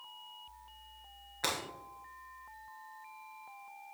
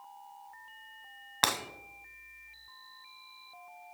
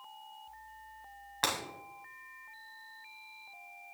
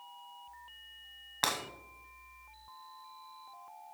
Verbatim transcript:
(no speech)